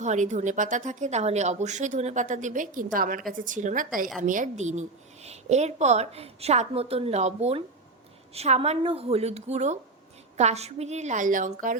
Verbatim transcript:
ঘরে ধনেপাতা থাকে তাহলে অবশ্যই ধনেপাতা দিবে, কিন্তু আমার কাছে ছিল না তাই আমি আর দিইনি। এরপর স্বাদ মতন লবণ, সামান্য হলুদ গুঁড়ো, কাশ্মীরি লাল লঙ্কার